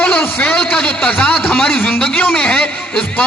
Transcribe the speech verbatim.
और फेल का जो तजाद हमारी जिंदगियों में है, इस